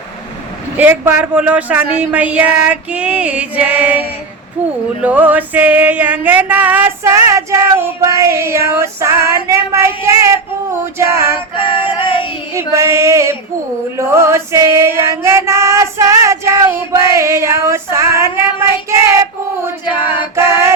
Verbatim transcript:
एक बार बोलो शनि मैया की जय। फूलों से अंगना सजौबै सान माई के पूजा करैबै। फूलों से अंगना सजौबै सान माई के पूजा कर